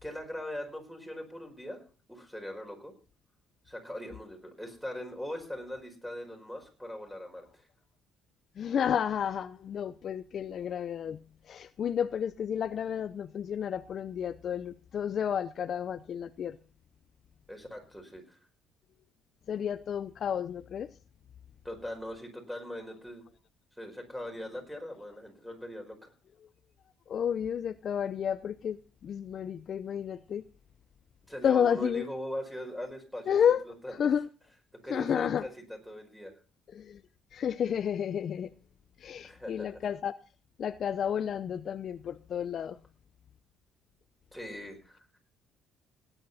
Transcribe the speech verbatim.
Que la gravedad no funcione por un día, uf, sería re loco. Se acabaría el mundo, pero estar en, o estar en la lista de Elon Musk para volar a Marte. No, pues que la gravedad. Uy, no, pero es que si la gravedad no funcionara por un día, todo, el- todo se va al carajo aquí en la Tierra. Exacto, sí. Sería todo un caos, ¿no crees? Total, no, sí, total, imagínate, se, se acabaría la Tierra, bueno, la gente se volvería loca. Obvio, se acabaría porque, pues, marica, imagínate, Se le va todo uno el así. hijo así al, al espacio, así flotando. Tocaría estar en casita todo el día. Y la casa, la casa volando también por todo lado. Sí,